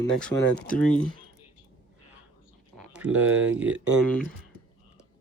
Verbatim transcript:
Next one at three. Plug it in.